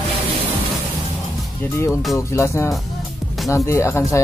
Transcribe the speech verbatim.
Jadi untuk jelasnya nanti akan saya